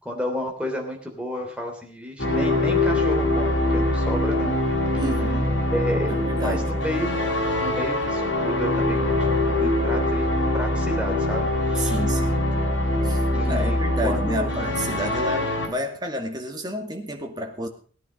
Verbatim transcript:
quando alguma coisa é muito boa, eu falo assim, vixe, nem, nem cachorro bom, porque não sobra não. É, mas no meio, no meio disso tudo, eu também continuo em praticidade, sabe? Sim, sim. Não, é verdade, né? A praticidade ela vai acalhando, que às vezes você não tem tempo para